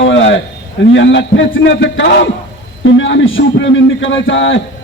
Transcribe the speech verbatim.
आणि यांना ठेचण्याचं काम तुम्ही आम्ही शिवप्रेमींनी करायचं आहे.